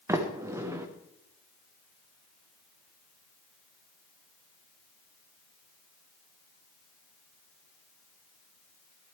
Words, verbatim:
(no speech)